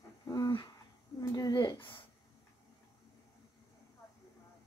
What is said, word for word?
Mm, I'm gonna do this.